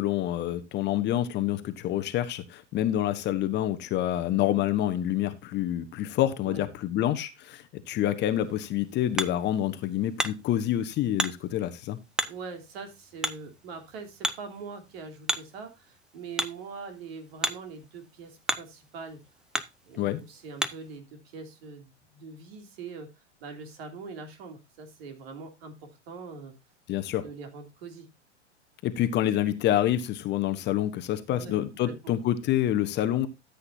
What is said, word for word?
Selon, heu, ton ambiance, l'ambiance que tu recherches, même dans la salle de bain où tu as normalement une lumière plus plus forte, on va dire plus blanche, et tu as quand même la possibilité de la rendre entre guillemets «plus cosy» aussi de ce côté-là, c'est ça? Ouais, ça c'est, heu bah, après c'est pas moi qui ai ajouté ça, mais moi les vraiment les deux pièces principales, Ouais. où c'est un peu les deux pièces, heu, de vie, c'est, heu, bah, le salon et la chambre. Ça, c'est vraiment important, heu, Bien de sûr. les rendre cosy. Et puis quand les invités arrivent, c'est souvent dans le salon que ça se passe. Ouais, De toi de complètement. ton côté, le salon